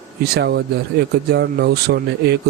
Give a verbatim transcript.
વિસાવદર એક હજાર નવસો ને એક